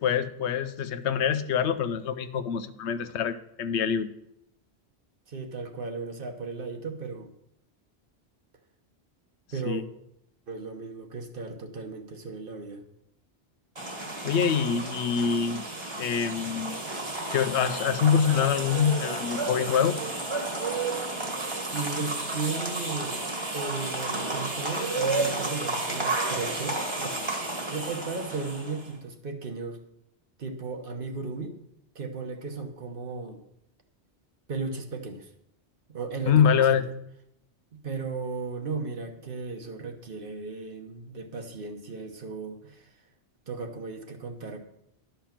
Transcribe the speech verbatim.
puedes, puedes de cierta manera esquivarlo, pero no es lo mismo como simplemente estar en vía libre. Sí, tal cual, uno se va por el ladito, pero, pero Sí. no es lo mismo que estar totalmente solo en la vida. Oye, y, y em, ¿qué- ¿has, has incursionado en algún, en algún hobby nuevo? Y sí, eh, me gusta, a mí me gusta hacer como crochet. Crochet para hacer muñequitos pequeños tipo amigurumi, que ponle que son como peluches pequeños, o es lo que Mm, vale, vale. imagino. Pero no, mira que eso requiere de, de paciencia, eso toca como dices que contar.